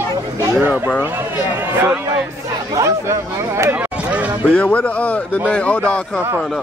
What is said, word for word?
Yeah, bro. So, but yeah, where the uh the name O-Dog come from though?